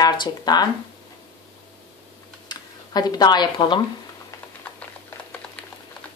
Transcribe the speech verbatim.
Gerçekten. Hadi bir daha yapalım.